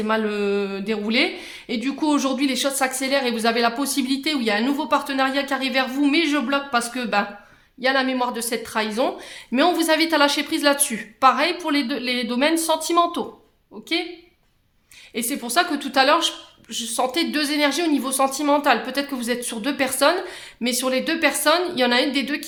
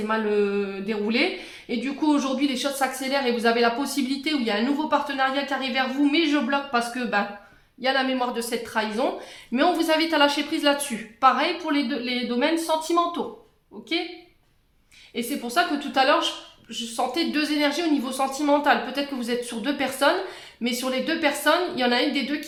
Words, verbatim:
mal euh, déroulé. Et du coup, aujourd'hui, les choses s'accélèrent et vous avez la possibilité où il y a un nouveau partenariat qui arrive vers vous, mais je bloque parce que, ben, il y a la mémoire de cette trahison. Mais on vous invite à lâcher prise là-dessus. Pareil pour les, les domaines sentimentaux. Ok? Et c'est pour ça que tout à l'heure, je, je sentais deux énergies au niveau sentimental. Peut-être que vous êtes sur deux personnes, mais sur les deux personnes, il y en a une des deux qui